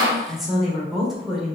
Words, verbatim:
And so they were both put in